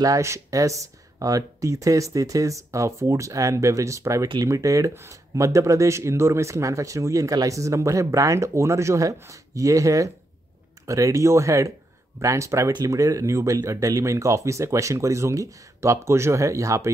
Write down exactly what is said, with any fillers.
slash S, uh, टीथेस टेथेस foods and beverages private limited, Madhya Pradesh Indore में इसकी manufacturing हुई है। इनका लाइसेंस नंबर है। ब्रांड ओनर जो है ये है Radiohead brands private limited, new Delhi में इनका ऑफिस है। क्वेश्चन क्वेरीज होंगी तो आपको जो है यहाँ पे